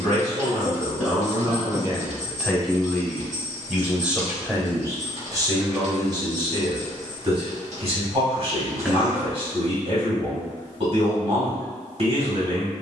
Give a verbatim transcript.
Graceful and over and over again, taking leave, using such pains to seem long insincere, that his hypocrisy is manifest to everyone but the old monarch. He is living